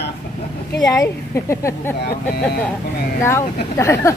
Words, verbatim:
Cái gì? Đâu trời